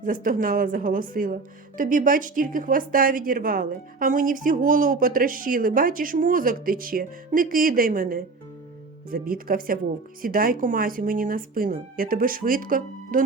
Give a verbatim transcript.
застогнала, заголосила. Тобі, бач, тільки хвоста відірвали, а мені всі голову потрощили. Бачиш, мозок тече, не кидай мене. Забідкався вовк. Сідай, кумасю, мені на спину, я тебе швидко до